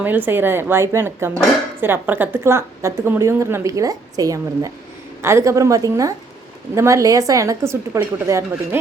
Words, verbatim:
சமையல் செய்கிற வாய்ப்பு எனக்கு கம்மி. சரி அப்புறம் கற்றுக்கலாம், கற்றுக்க முடியுங்கிற நம்பிக்கையில் செய்யாமல் இருந்தேன். அதுக்கப்புறம் பார்த்திங்கன்னா இந்த மாதிரி லேசாக எனக்கு சுட்டு பழக்கி விட்டது யாருன்னு பார்த்திங்கன்னா